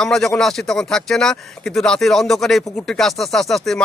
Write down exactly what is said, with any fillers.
আমরা যখন আসছি তখন থাকছে না, কিন্তু রাতের অন্ধকারে এই পুকুরটিকে আস্তে আস্তে আস্তে আস্তে